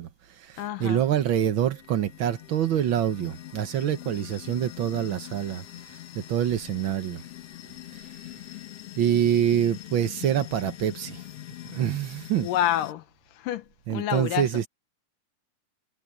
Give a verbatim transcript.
Ajá. Y luego alrededor conectar todo el audio, hacer la ecualización de toda la sala, de todo el escenario. Y pues era para Pepsi. Wow. Un laburazo.